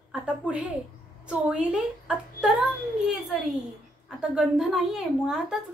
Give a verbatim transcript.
आता पुढे चोईले अत्तरंगी जरी, आता गंध नाहीये, मुळातच